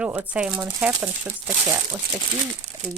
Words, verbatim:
Оцей Манхеттен, що це таке? Ось такий